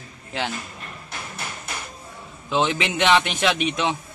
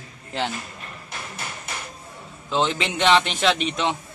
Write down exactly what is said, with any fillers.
Yan. So, ibenta natin siya dito.